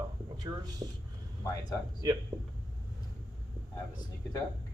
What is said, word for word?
What's yours? My attacks? Yep. I have a sneak attack.